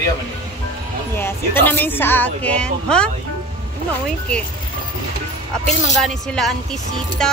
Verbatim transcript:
Yes, ito namin sa akin. Ha? Huh? No, okay. Apil manggani sila Auntie Sita.